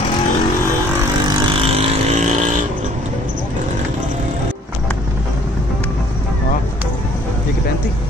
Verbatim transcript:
Đó, thì cái bén tích